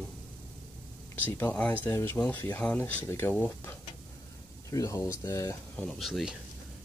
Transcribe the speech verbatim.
seatbelt eyes there as well for your harness, so they go up through the holes there, and obviously